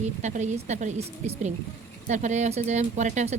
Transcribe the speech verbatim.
তারপরে ইজ, তারপরে স্প্রিং, তারপরে হচ্ছে যে পরেরটা হচ্ছে